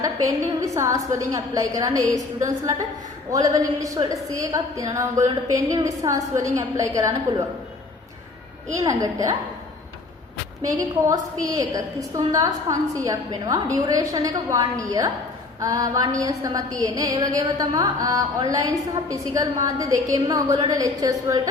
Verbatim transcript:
පෙන් ඉංග්‍රීසි සාස් වලින් ඇප්ලයි කරන්න ඒ ස්ටුඩන්ට්ස්ලාට O level ඉංග්‍රීසි වලට C එකක් තියෙනවා. ඔයගොල්ලන්ට පෙන් ඉංග්‍රීසි සාස් වලින් ඇප්ලයි කරන්න පුළුවන්. ඊළඟට මේකේ course fee එක තිස් තුන් හදාස් පන්සීයක් වෙනවා. duration එක one year. one years තමයි තියෙන්නේ. ඒ වගේම තමයි online සහ physical මාධ්‍ය දෙකෙන්ම ඔයගොල්ලන්ට lectures වලට